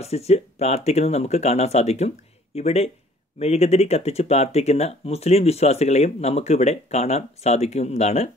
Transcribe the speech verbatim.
കത്തിച്ച് പ്രാർത്ഥിക്കുന്നത് നമുക്ക് കാണാൻ സാധിക്കും. ഇവിടെ മെഴുകുതിരി കത്തിച്ച് പ്രാർത്ഥിക്കുന്ന മുസ്ലിം വിശ്വാസികളെയും നമുക്കിവിടെ കാണാൻ സാധിക്കുന്നതാണ്.